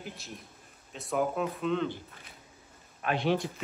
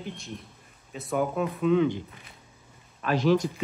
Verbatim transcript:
repetir. O pessoal confunde. A gente